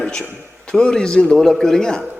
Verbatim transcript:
uchun to'rt yuz yilda o'ylab ko'ring-a.